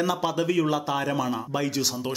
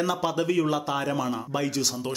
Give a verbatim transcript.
എന്ന പദവിയുള്ള താരമാണ് ബൈജു സന്തോഷ്.